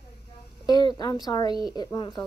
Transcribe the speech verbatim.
It, I'm sorry, it won't focus.